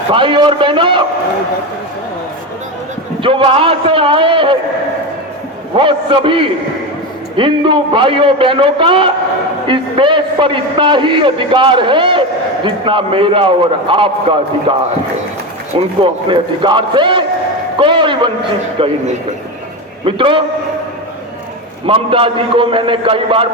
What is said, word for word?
भाई और बहनों, जो वहां से आए वो सभी हिंदू भाइयों बहनों का इस देश पर इतना ही अधिकार है जितना मेरा और आपका अधिकार है। उनको अपने अधिकार से कोई वंचित कहीं नहीं कर। मित्रों, ममता जी को मैंने कई बार